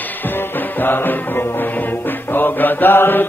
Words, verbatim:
달고 어가 달고